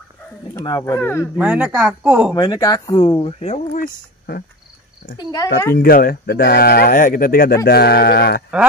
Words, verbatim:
Kenapa deh? Mainnya kaku. Mainnya kaku. Ya wis. Tinggal ya. Kita tinggal ya. Dadah. Ayo kita tinggal dadah.